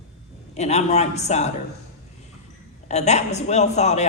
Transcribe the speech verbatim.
and I'm right beside her. Uh, that was well thought out.